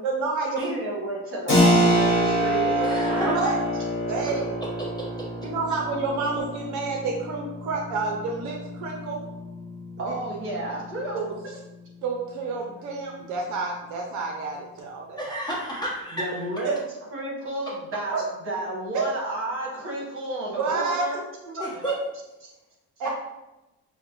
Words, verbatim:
The lion went to the hey, you know how when your mamas get mad, they crim, cr uh, them lips crinkle? Oh, yeah. Don't tell them. That's how, that's how I got it, y'all. The lips crinkle, that, that one eye crinkle on the floor.